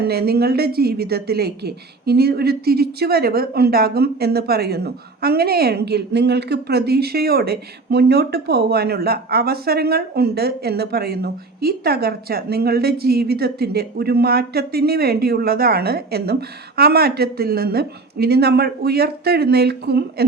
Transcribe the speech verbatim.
തന്നെ നിങ്ങളുടെ ജീവിതത്തിലേക്ക് ഇനി ഒരു തിരിച്ചുവരവ് ഉണ്ടാകും എന്ന് പറയുന്നു. അങ്ങനെയെങ്കിൽ നിങ്ങൾക്ക് പ്രതീക്ഷയോടെ മുന്നോട്ട് പോകാനുള്ള അവസരങ്ങൾ ഉണ്ട് എന്ന് പറയുന്നു. ഈ തകർച്ച നിങ്ങളുടെ ജീവിതത്തിൻ്റെ ഒരു മാറ്റത്തിന് വേണ്ടിയുള്ളതാണ് എന്നും ആ മാറ്റത്തിൽ നിന്ന് ഇനി നമ്മൾ ഉയർത്തെഴുന്നേൽക്കും